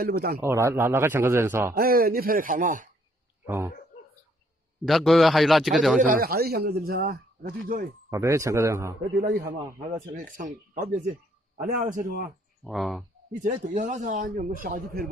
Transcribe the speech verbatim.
那么长。哦，那那那个像个人是吧？哎，你拍来看嘛。哦。那个还有哪几个地方像？还有像个人噻，那对嘴。哦，那像个人哈。哎，对了，你看嘛，那个像个长高鼻子，那两个舌头啊。啊。你这对上了噻，你用个匣子拍。